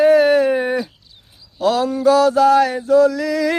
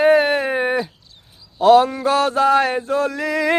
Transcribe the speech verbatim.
অঙ্গ যায় জ্বলি